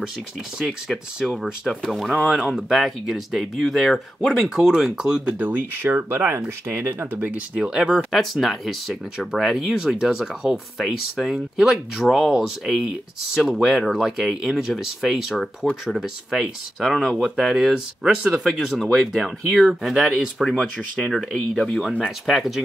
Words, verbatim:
Number sixty-six, got the silver stuff going on. On the back, you get his debut there. Would have been cool to include the delete shirt, but I understand it. Not the biggest deal ever. That's not his signature, Brad. He usually does like a whole face thing. He like draws a silhouette or like a image of his face or a portrait of his face. So I don't know what that is. Rest of the figures on the wave down here, and that is pretty much your standard A E W Unmatched packaging.